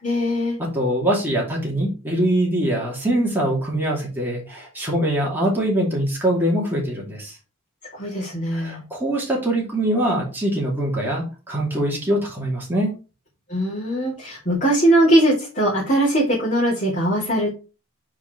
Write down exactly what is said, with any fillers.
ええ。あと、和紙や竹に エルイーディー やセンサーを組み合わせて、照明やアートイベントに使う例も増えているんです。すごいですね。こうした取り組みは、地域の文化や環境意識を高めますね。うーん。昔の技術と新しいテクノロジーが合わさる